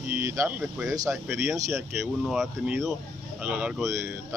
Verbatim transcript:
y darles pues esa experiencia que uno ha tenido a lo largo de